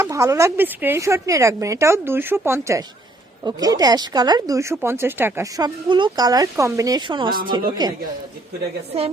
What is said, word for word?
ভালো লাগবে স্ক্রিনশট নিয়ে রাখবেন। এটাও দুইশো পঞ্চাশ। ওকে, এটা অ্যাশ কালার, দুইশো পঞ্চাশ টাকা। সবগুলো কালার কম্বিনেশন অস্থির। ওকে, সেম